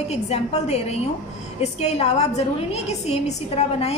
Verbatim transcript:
एक एग्जाम्पल दे रही हूँ, इसके अलावा आप ज़रूरी नहीं है कि सेम इसी तरह बनाएं।